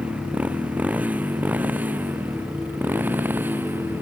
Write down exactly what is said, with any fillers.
(no speech)